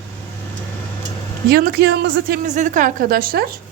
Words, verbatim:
Yanık yağımızı temizledik arkadaşlar.